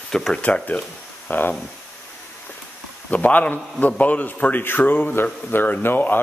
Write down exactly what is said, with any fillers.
to protect it. Um, the bottom of the boat is pretty true. There, there are no